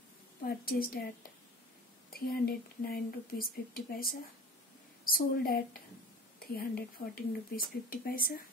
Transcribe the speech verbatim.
purchased at three hundred nine rupees fifty paisa, sold at three hundred fourteen rupees fifty paisa.